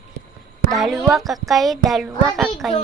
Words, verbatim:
Dalua kakai, dalua kakai.